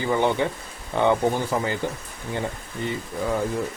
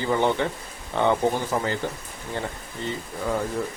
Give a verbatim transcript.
ഈ വെള്ളമൊക്കെ പൊങ്ങുന്ന സമയത്ത് ഇങ്ങനെ ഈ ഇത്